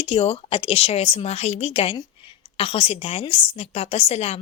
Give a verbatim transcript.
video at i-share sa mga kaibigan. Ako si Dance, nagpapasalamat